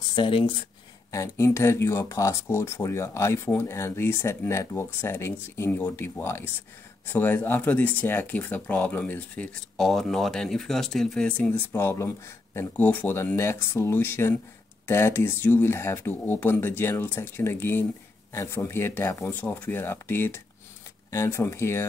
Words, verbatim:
settings and enter your passcode for your iPhone and reset network settings in your device. So guys, after this, check if the problem is fixed or not, and if you are still facing this problem, then go for the next solution. That is, you will have to open the general section again, and from here tap on software update, and from here